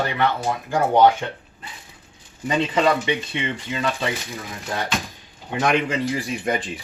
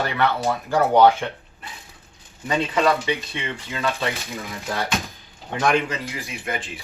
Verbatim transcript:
The amount one, gonna wash it, and then you cut it up in big cubes. You're not dicing it like that. You're not even going to use these veggies.